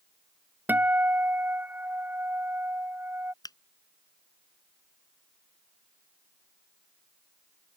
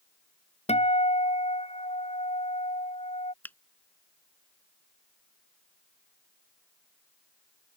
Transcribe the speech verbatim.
(no speech)